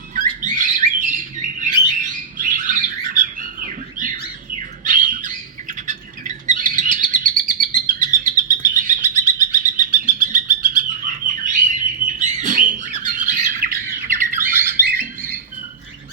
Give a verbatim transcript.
(no speech)